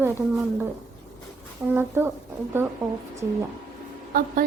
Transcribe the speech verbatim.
വരുന്നുണ്ട് എന്നിട്ട് ഇത് ഓഫ് ചെയ്യാം. അപ്പം